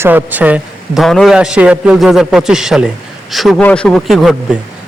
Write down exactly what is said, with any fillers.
হচ্ছে ধনুরাশি এপ্রিল দুই হাজার পঁচিশ সালে শুভ অশুভ কি ঘটবে।